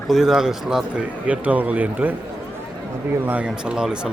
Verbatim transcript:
புதிதாக இஸ்லாத்தை ஏற்றவர்கள் என்று நபிகள் நாயகம் ஸல்லல்லாஹு அலைஹி வஸல்லம்